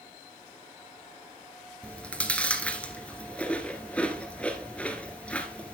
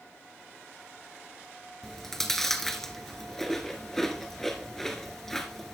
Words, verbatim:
(no speech)